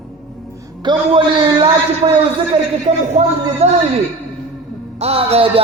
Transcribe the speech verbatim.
کوم ولي الله چې په یو ذکر کې کوم خوند لیدلی وي هغه